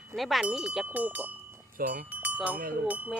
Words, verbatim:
ในบ้านมีอีกจะคู่ก็สองสองคู่แม่